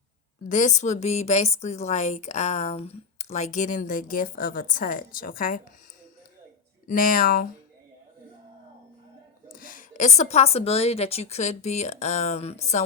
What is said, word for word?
this would be basically like um like getting the gift of a touch, okay? Now, it's a possibility that you could be um someone